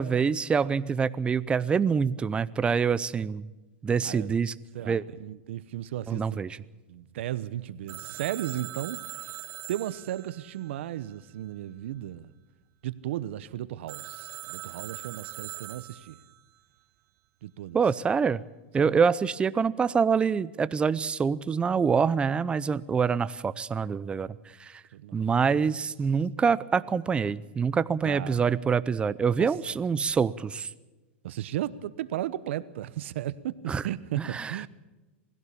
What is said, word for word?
vez, se alguém tiver comigo, quer ver muito, mas pra eu, assim, Ah, eu- decidir sei lá, ver, tem, tem filmes que eu não assisto vejo. dez, vinte vezes. Séries, então, tem uma série que eu assisti mais, assim, na minha vida, de todas, acho que foi doutor House. doutor House acho que é uma das séries que eu mais assisti, de Pô, todas. sério? Eu, eu assistia quando passava ali episódios soltos na Warner, né? Mas eu, ou era na Fox, tô na dúvida agora. Na Fox. Mas nunca acompanhei. Nunca acompanhei Cara, episódio por episódio. Eu via uns, nossa, uns soltos. eu assisti a temporada completa, sério.